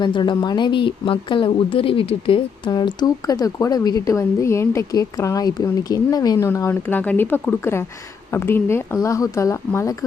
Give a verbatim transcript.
தன்னோட மனைவி மக்களை உதறி விட்டுட்டு தன்னோட தூக்கத்தை கூட விட்டுட்டு வந்து என்கிட்ட கேட்குறான், இப்போ இவனுக்கு என்ன வேணும், நான் அவனுக்கு நான் கண்டிப்பாக கொடுக்குறேன் அப்படின்ட்டு அல்லாஹு தாலா மலக்கு